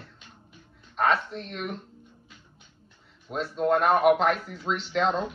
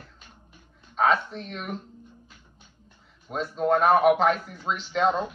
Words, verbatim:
I see you. What's going on? Oh, Pisces reached out. Okay.